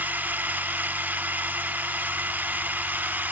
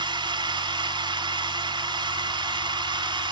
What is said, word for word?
(no speech)